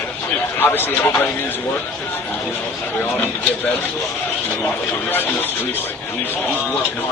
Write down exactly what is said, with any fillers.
obviously everybody needs to work. You know, we all need to get better. He's, he's, he's, he's working hard.